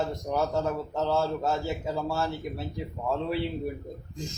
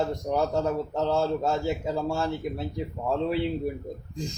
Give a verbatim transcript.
శ్రోతల ఉత్తరాలు రాజక్రమానికి మంచి ఫాలోయింగ్ ఉంటుంది.